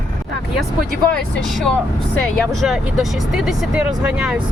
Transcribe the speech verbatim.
Так, я сподіваюся, що все, я вже і до шістдесят розганяюся.